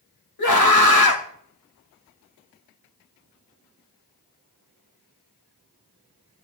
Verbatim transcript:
(no speech)